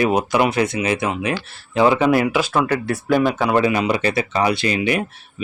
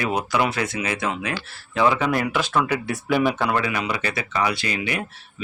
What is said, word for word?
ఉత్తరం ఫేసింగ్ అయితే ఉంది. ఎవరికైనా ఇంట్రెస్ట్ ఉంటే డిస్ప్లే మీద కనబడే నెంబర్కి అయితే కాల్ చేయండి.